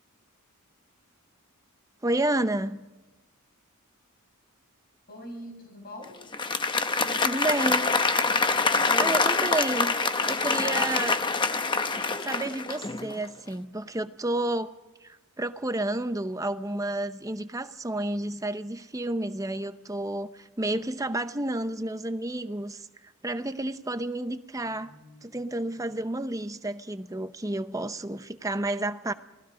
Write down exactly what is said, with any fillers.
Oi, Ana. Oi, tudo bom? Tudo bem? Ah, eu tô bem. Eu queria saber de você, assim, porque eu tô procurando algumas indicações de séries e filmes, e aí eu tô meio que sabatinando os meus amigos para ver o que é que eles podem me indicar. Tô tentando fazer uma lista aqui do que eu posso ficar mais a par.